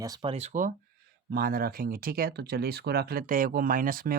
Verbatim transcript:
S पर इसको मान रखेंगे। ठीक है, तो चलिए इसको रख लेते हैं, ए को माइनस में